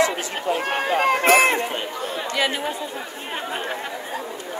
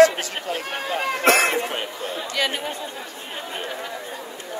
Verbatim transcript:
So does he play uh, club? He's playing club. Yeah, New West has a team.